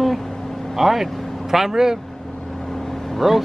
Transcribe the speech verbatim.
All right, prime rib, roast.